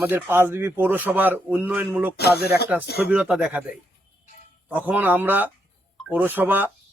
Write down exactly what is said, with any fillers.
আমাদের পাঁচবিবি পৌরসভার উন্নয়নমূলক কাজের একটা স্থবিরতা দেখা দেয়। তখন আমরা পৌরসভা